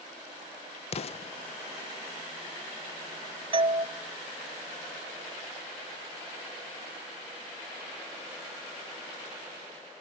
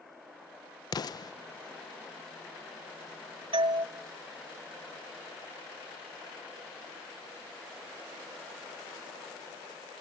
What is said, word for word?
(no speech)